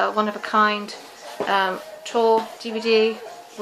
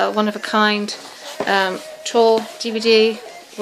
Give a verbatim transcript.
a one-of-a-kind um, tour D V D